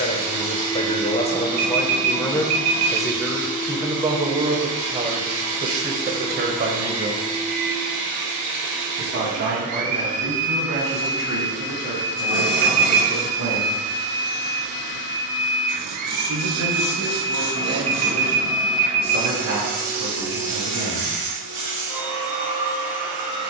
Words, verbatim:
Like there's a lesson on this life to remember. It says you're even above the world, uh, the streets that were terrifying Angel. He saw a giant white man leap from the branches of a tree into the church and lay down at his foot praying. Jesus said to skip towards the end of the vision. The summer passed, but vision held again.